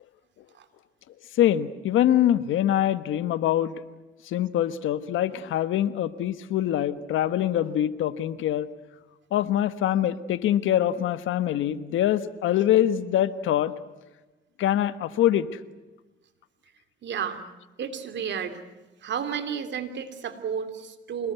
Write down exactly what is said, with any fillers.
Same, even when I dream about simple stuff like having a peaceful life, traveling a bit, taking care of my family, taking care of my family, there's always that thought, can I afford it? Yeah, it's weird. How money isn't it supposed to